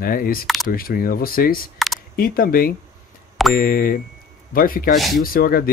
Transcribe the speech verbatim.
né? Esse que estou instruindo a vocês. E também é, vai ficar aqui o seu H D